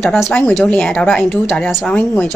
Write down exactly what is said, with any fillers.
Dada slang ngồi chỗ liền, dada anh tu dada slang ngồi